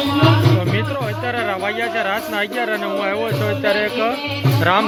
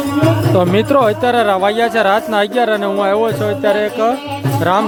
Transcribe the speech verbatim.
તો મિત્રો અત્યારે વાગ્યા છે રાતના અગિયાર અને હું આવ્યો છું અત્યારે એક રામ